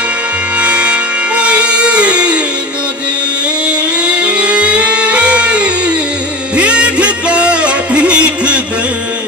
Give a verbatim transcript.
भीख को भीख दे